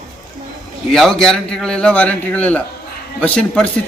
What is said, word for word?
ಯಾವ ಗ್ಯಾರಂಟಿಗಳಿಲ್ಲ, ವಾರಂಟಿಗಳಿಲ್ಲ. ಬಸ್ಸಿನ ಪರಿಸ್ಥಿತಿ